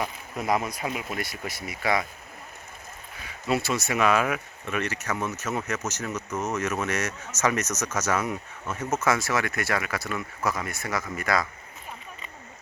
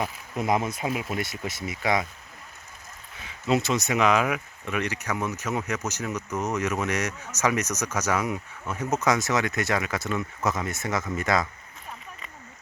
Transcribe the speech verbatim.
그 남은 삶을 보내실 것입니까? 농촌 생활을 이렇게 한번 경험해 보시는 것도 여러분의 삶에 있어서 가장 행복한 생활이 되지 않을까 저는 과감히 생각합니다.